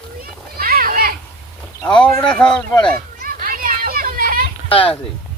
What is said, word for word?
આવડે ખબર પડે.